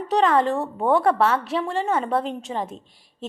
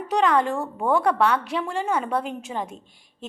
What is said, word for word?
తురాలు భోగ భాగ్యములను అనుభవించున్నది.